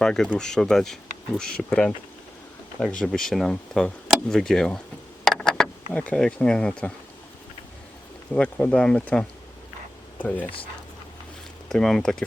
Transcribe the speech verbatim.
szpagę dłuższą dać, dłuższy pręt, tak żeby się nam to wygięło. A jak nie, no to zakładamy to. To jest. Tutaj mamy takie